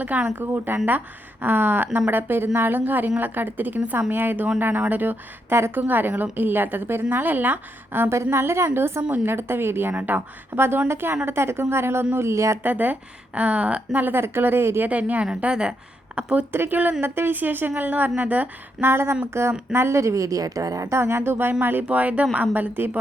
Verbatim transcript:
കണക്ക് കൂട്ടേണ്ട. നമ്മുടെ പെരുന്നാളും കാര്യങ്ങളൊക്കെ അടുത്തിരിക്കുന്ന സമയമായതുകൊണ്ടാണ് അവിടെ ഒരു തിരക്കും കാര്യങ്ങളും ഇല്ലാത്തത്. പെരുന്നാളല്ല, പെരുന്നാളിന് രണ്ട് ദിവസം മുന്നെടുത്ത വീഡിയോ ആണ് കേട്ടോ. അപ്പോൾ അതുകൊണ്ടൊക്കെയാണ് അവിടെ തിരക്കും കാര്യങ്ങളൊന്നും ഇല്ലാത്തത്. നല്ല തിരക്കുള്ളൊരു ഏരിയ തന്നെയാണ് കേട്ടോ അത്. അപ്പോൾ ഇത്രയ്ക്കുള്ള ഇന്നത്തെ വിശേഷങ്ങൾ എന്ന് പറഞ്ഞത്. നാളെ നമുക്ക് നല്ലൊരു വീഡിയോ ആയിട്ട് വരാം കേട്ടോ. ഞാൻ ദുബായ് മാളിൽ പോയതും അമ്പലത്തിൽ